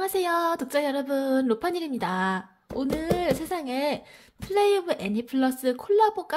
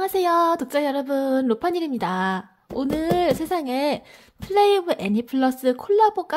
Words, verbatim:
안녕하세요 독자 여러분, 로파닐입니다. 오늘 세상에 플레이 오브 애니 플러스 콜라보